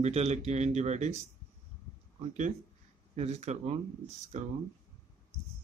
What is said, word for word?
Butyl active antibiotics. Okay, here is carbon, this is carbon.